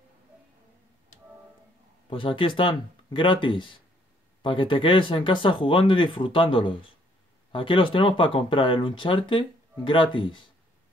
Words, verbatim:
Pues aquí están, gratis, para que te quedes en casa jugando y disfrutándolos. Aquí los tenemos para comprar el Uncharted gratis.